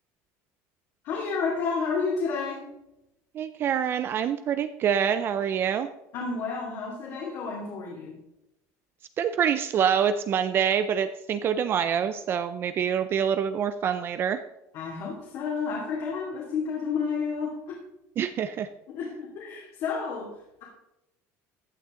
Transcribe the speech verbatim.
Hi, Erica. How are you today? Hey Karen, I'm pretty good. How are you? I'm well. How's the day going for you? It's been pretty slow. It's Monday, but it's Cinco de Mayo, so maybe it'll be a little bit more fun later. I hope so. I forgot it was Cinco de Mayo. So,